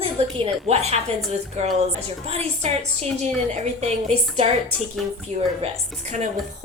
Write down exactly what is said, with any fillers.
Looking at what happens with girls as your body starts changing and everything, they start taking fewer risks. It's kind of with